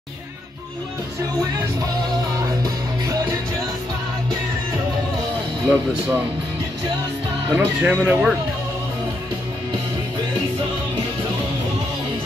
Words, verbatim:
Love this song. And I'm jamming at work.